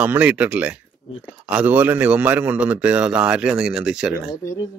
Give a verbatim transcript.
നമ്മളെ ഇട്ടിട്ടില്ലേ അതുപോലെ തന്നെ ഇവന്മാരും കൊണ്ടുവന്നിട്ട് അത് ആരെയാന്ന് ഇങ്ങനെ തിരിച്ചറിയണേ.